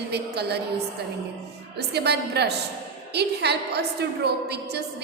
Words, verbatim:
With colour use करेंगे। उसके बाद brush, it help us to draw pictures